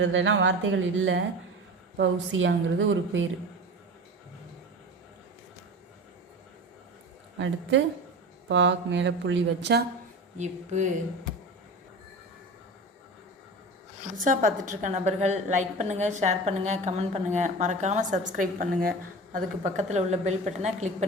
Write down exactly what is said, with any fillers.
இதெல்லாம் வார்த்தைகள் இல்லை. ஃபௌசியாங்கிறது ஒரு பேர். அடுத்து பாக் மேலே புள்ளி வச்சா இப்பு. புதுசாக பார்த்துட்ருக்க நபர்கள் லைக் பண்ணுங்கள், ஷேர் பண்ணுங்கள், கமெண்ட் பண்ணுங்கள், மறக்காமல் சப்ஸ்கிரைப் பண்ணுங்கள். அதுக்கு பக்கத்தில் உள்ள பெல் பட்டனை கிளிக் பண்ணி